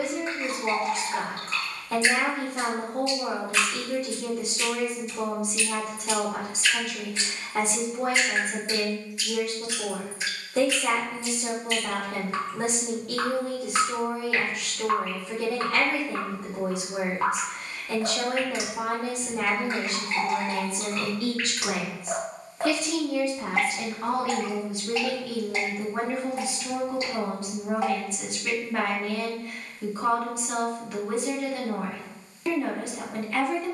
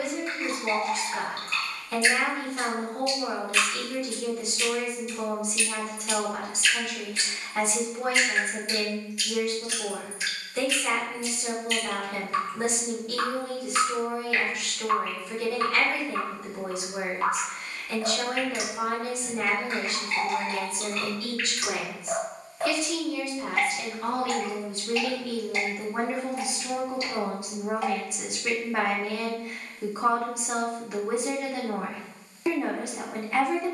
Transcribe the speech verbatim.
The wizard was Walter Scott, and now he found the whole world as eager to hear the stories and poems he had to tell about his country as his boyfriends had been years before. They sat in a circle about him, listening eagerly to story after story, forgetting everything but the boy's words, and showing their fondness and admiration for Lord Ansel in each glance. Fifteen years passed, and all England was reading eagerly the wonderful historical poems and romances written by a man who called himself the Wizard of the North. Peter noticed that whenever the